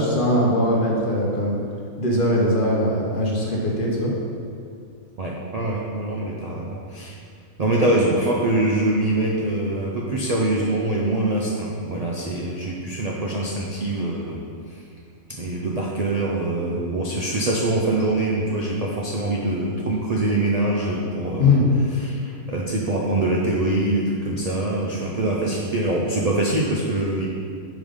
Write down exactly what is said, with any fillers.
sans avoir à mettre euh, comme des heures et des heures à, à juste répéter, tu vois. Ouais, ouais, ouais, ouais, non, mais t'as, non, mais t'as raison. Il va falloir que je m'y mette euh, un peu plus sérieusement et moins l'instinct. Voilà, c'est, j'ai plus une approche instinctive euh, et de par cœur. Euh, bon, si je fais ça souvent en fin de journée, donc tu vois, j'ai pas forcément envie de trop me creuser les ménages pour, Mhm. euh, euh, tu sais, pour apprendre de la théorie, des trucs comme ça. Je suis un peu dans la facilité. Alors, c'est pas facile parce que